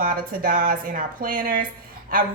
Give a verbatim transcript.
A lot of to-dos in our planners. I